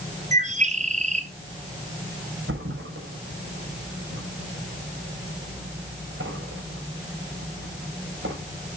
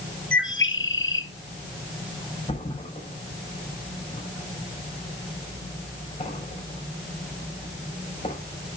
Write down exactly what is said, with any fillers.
(no speech)